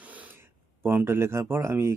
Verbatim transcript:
ফর্মটা লেখার পর আমি